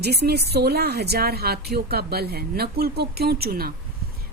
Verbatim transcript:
जिसमें सोलह हजार हाथियों का बल है, नकुल को क्यों चुना?